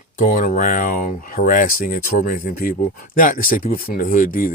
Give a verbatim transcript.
going around harassing and tormenting people. Not to say people from the hood do